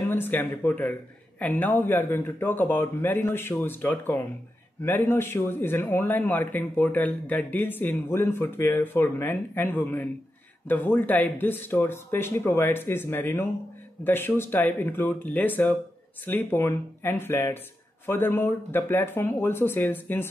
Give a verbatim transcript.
One Scam Reporter, and now we are going to talk about Merino Shoes dot com. Merino Shoes is an online marketing portal that deals in woolen footwear for men and women. The wool type this store specially provides is merino. The shoes type include lace-up, slip-on, and flats. Furthermore, the platform also sells in